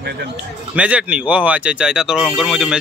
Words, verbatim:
মেজেন্ট মেজেট নি ও আচ্ছা আচ্ছা এটা তোর রঙের মধ্যে